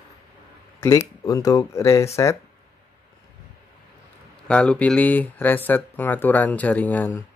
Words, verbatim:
Klik untuk reset, lalu pilih reset pengaturan jaringan.